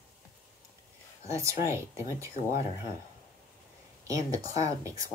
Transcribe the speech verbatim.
Well, that's right. They went through the water, huh? And the cloud makes